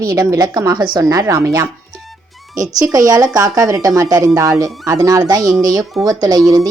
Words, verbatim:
இடம் விளக்கமாக சொன்னார் ராமையா. எச்சி கையால காக்கா விரட்ட மாட்டார் இந்த ஆளு. அதனாலதான் எங்கேயோ கூவத்துல இருந்து